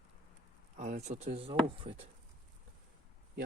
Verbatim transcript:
Ale co to jest za uchwyt?